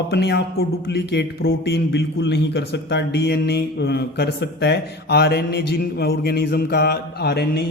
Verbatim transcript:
अपने आप को डुप्लीकेट प्रोटीन बिल्कुल नहीं कर सकता, डीएनए कर सकता है। आरएनए जिन ऑर्गेनिज्म का आरएनए